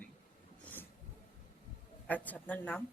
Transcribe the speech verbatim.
আচ্ছা, আপনার নাম?